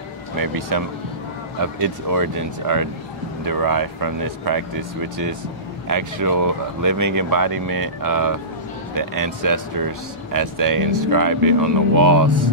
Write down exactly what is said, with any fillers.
Maybe some of its origins are derived from this practice, which is actual living embodiment of the ancestors as they inscribe it on the walls.